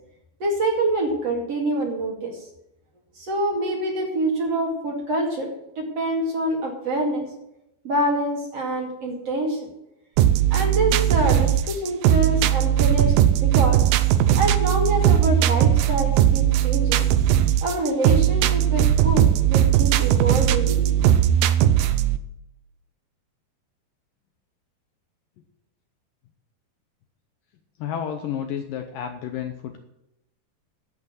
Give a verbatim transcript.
The cycle will continue unnoticed. So maybe the future of food culture depends on awareness, balance, and intention. And this uh, discussion feels unfinished because as long as our lifestyles keep changing, our relationship with food will keep evolving. I have also noticed that app driven food